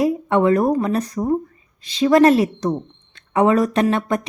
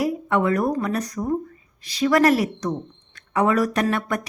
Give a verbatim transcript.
ಅವಳು ಮನಸ್ಸು ಶಿವನಲ್ಲಿತ್ತು. ಅವಳು ತನ್ನ ಪತಿ